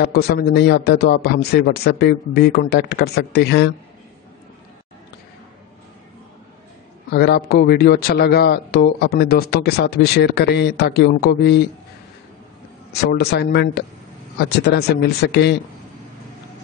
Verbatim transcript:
आपको समझ नहीं आता है तो आप हमसे व्हाट्सएप पे भी कांटेक्ट कर सकते हैं। अगर आपको वीडियो अच्छा लगा तो अपने दोस्तों के साथ भी शेयर करें ताकि उनको भी सोल्ड असाइनमेंट अच्छी तरह से मिल सकें।